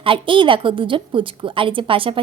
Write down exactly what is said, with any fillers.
আর এই দেখো দুজন পুচকু, আর এই যে পাশাপাশি